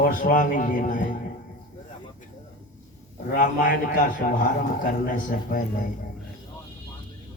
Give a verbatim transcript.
गोस्वामी जी ने रामायण का शुभारंभ करने से पहले